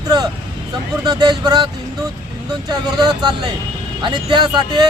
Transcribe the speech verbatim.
संपूर्ण देशभरात हिंदू हिंदूंच्या विरोधात चाललंय आणि त्यासाठी